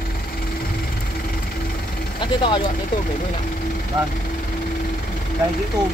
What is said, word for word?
Cắt tiếp to cho bạn, cái tôm để nuôi lại. Vâng. Đây cái tôm